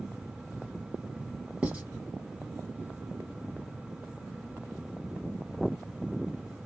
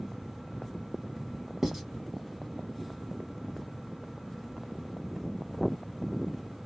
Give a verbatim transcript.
(no speech)